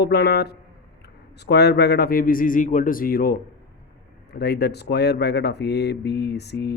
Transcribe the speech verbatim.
coplanar. Square bracket of A B C is equal to zero. Write that square bracket of A B C